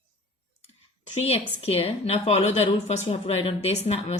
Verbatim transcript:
three x square. Now follow the rule. First you have to write down this